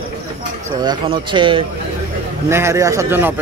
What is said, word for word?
তো এখন হচ্ছে নেহারি আসার জন্য